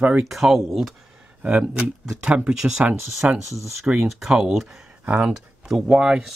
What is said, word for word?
very cold. Um, the, the temperature sensor senses the screen's cold, and the Y